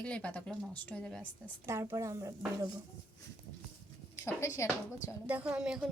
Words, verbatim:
এগুলো এই পাতাগুলো নষ্ট হয়ে যাবে আস্তে আস্তে। তারপরে আমরা বেরোবো, সবটাই শেয়ার করবো। চলো দেখো আমি এখন